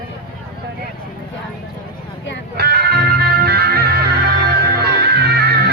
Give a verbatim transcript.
(no speech)